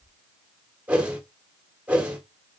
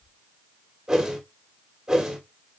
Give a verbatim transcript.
(no speech)